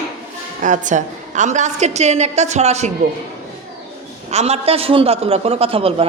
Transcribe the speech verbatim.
আচ্ছা, আমরা আজকে ট্রেন একটা ছড়া শিখবো। আমারটা শুনবা তোমরা, কোনো কথা বলবা না।